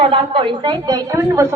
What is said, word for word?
About for Isay, Gayton was